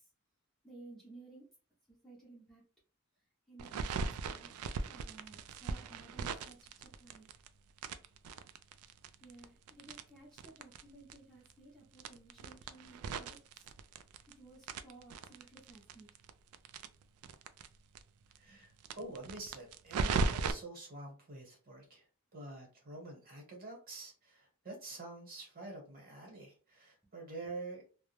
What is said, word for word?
The engineering societal impact in the uh, modern infrastructure planning. Yeah, you will catch the documentary last night about ancient Rome. It was so absolutely fascinating. Oh, I missed it. I was so swamped with work. But Roman aqueducts? That sounds right up my alley. Were there